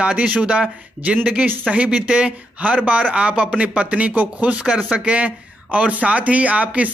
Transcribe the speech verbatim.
शादीशुदा जिंदगी सही बीते, हर बार आप अपनी पत्नी को खुश कर सकें और साथ ही आपकी